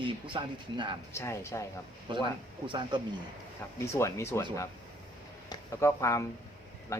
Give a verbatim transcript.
มีผู้สร้างที่ทิ้งงานใช่ใช่ครับเพราะว่าผู้สร้างก็มีครับมีส่วนมีส่วนครับแล้วก็ความหลัง